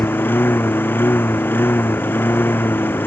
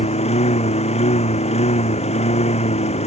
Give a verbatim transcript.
(no speech)